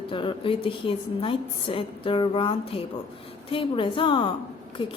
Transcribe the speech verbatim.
with his knights at the round table. 테이블에서 그